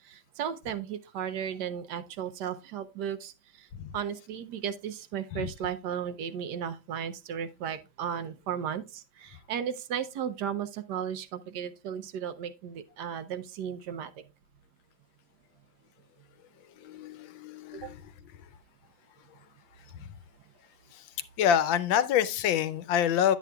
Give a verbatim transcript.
Some of them hit harder than actual self help books, honestly, because this is my first life alone gave me enough lines to reflect on for months. And it's nice how dramas acknowledge complicated feelings without making the, uh, them seem dramatic. Yeah, another thing I love